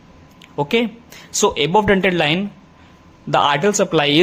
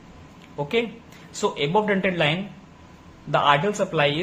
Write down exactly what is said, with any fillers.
Okay, so above dented line, the ideal supply is